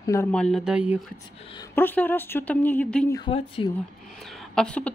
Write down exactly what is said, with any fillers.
нормально доехать. В прошлый раз что-то мне еды не хватило. А все потому